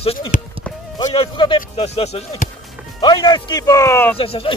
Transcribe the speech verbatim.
射進はいナイス、福田で出し出し射進はいナイスキーパー、出し出し出し